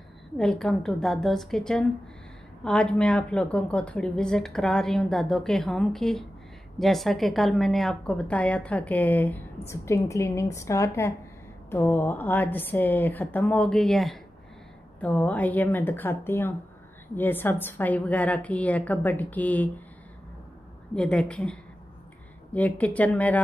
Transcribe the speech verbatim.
Welcome to दादोज kitchen. आज मैं आप लोगों को थोड़ी विज़िट करा रही हूँ दादो के होम की। जैसा कि कल मैंने आपको बताया था कि स्प्रिंग क्लीनिंग स्टार्ट है, तो आज से ख़त्म हो गई है। तो आइए मैं दिखाती हूँ। ये सब सफाई वगैरह की है, कबर्ड की। ये देखें, ये किचन मेरा